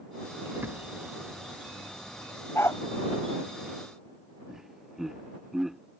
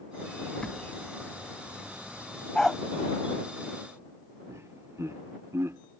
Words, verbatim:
Mm. Mm.